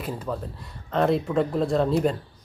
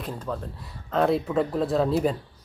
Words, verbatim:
কিনতে পারবেন। আর এই প্রোডাক্টগুলো যারা নেবেন